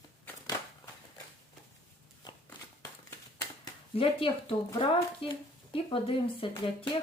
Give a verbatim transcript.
Для тих, хто в бракі, і подивимося для тих,